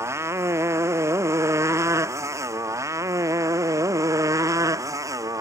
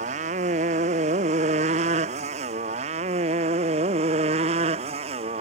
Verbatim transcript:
(no speech)